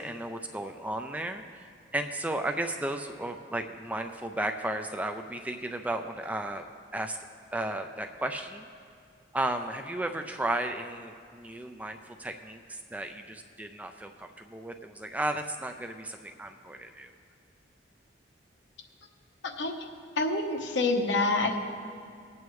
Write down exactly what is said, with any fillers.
and know what's going on there. And so I guess those are like mindful backfires that I would be thinking about when I asked uh, that question. Um, have you ever tried any new mindful techniques that you just did not feel comfortable with? It was like, ah, that's not going to be something I'm going to do. I I wouldn't say that.